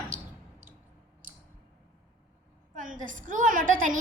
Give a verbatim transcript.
அந்த ஸ்க்ரூவை மட்டும் தனியாக